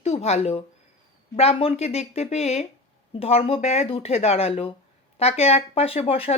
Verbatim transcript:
একটু ভালো। ব্রাহ্মণকে দেখতে পেয়ে ধর্মব্যাধ উঠে দাঁড়ালো, তাকে এক পাশে বসালো।